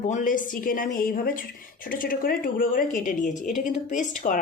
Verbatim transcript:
Boneless chicken আমি এইভাবে ছোট ছোট করে টুকরো করে কেটে নিয়েছি। এটা কিন্তু পেস্ট করা